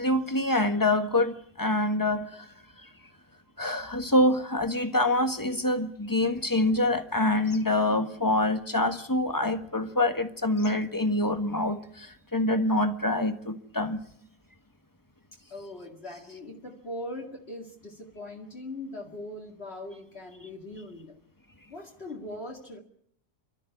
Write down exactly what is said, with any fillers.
Absolutely, and uh, good and uh, so Ajitamas is a game changer, and uh, for chasu, I prefer it's a melt in your mouth, tender, not dry to tongue. Oh, exactly. If the pork is disappointing, the whole bowl can be ruined. What's the worst